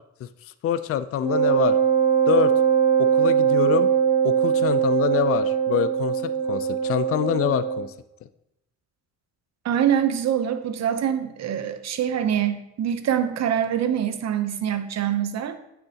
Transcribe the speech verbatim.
Spor çantamda ne var? Dört. Okula gidiyorum. Okul çantamda ne var? Böyle konsept konsept. Çantamda ne var konsepti. Aynen güzel olur. Bu zaten e, şey hani büyükten karar veremeyiz hangisini yapacağımıza.